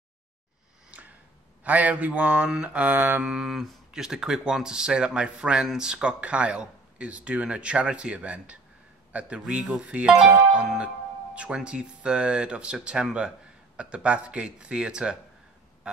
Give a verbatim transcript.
Hi everyone, um, just a quick one to say that my friend Scott Kyle is doing a charity event at the Regal Theatre on the twenty-third of September at the Bathgate Theatre.